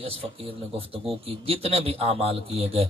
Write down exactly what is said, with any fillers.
इस फकीर ने गुफ्तगू की, जितने भी आमाल किए गए